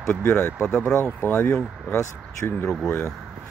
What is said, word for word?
Подбирай, подобрал, половил, раз, что-нибудь другое.